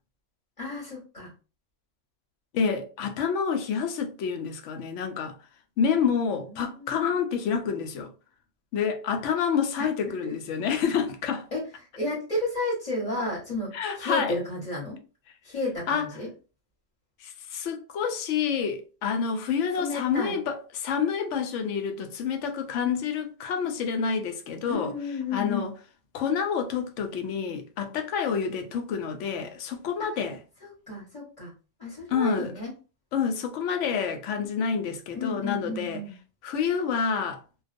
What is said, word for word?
ああ、そっか。で、頭を冷やすっていうんですかね。なんか、目もパッカーンって開くんですよ。で、頭も冴えてくるんですよね。なんか、え、やってる最中は、その、冷えてるはい。感じなの？冷えた感あ、じ？少し、あの、冬の冷たい。寒いば、寒い場所にいると冷たく感じるかもしれないですけうんど、うんうんうん。あの、粉を溶くときに、あったかいお湯で溶くので、そこまで、そっか、そっか。あ、それはいいうん、ね。うん、そこまで感じないんですけど、うんうんうんうなので、ん。冬は、